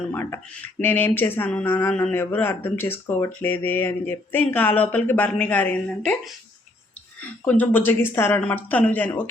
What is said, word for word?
అనమాట. నేనేం చేశాను నాన్న, నన్ను ఎవరు అర్థం చేసుకోవట్లేదే అని చెప్తే ఇంకా ఆ లోపలికి భరణి గారు ఏంటంటే కొంచెం బుజ్జగిస్తారనమాట తనుజని.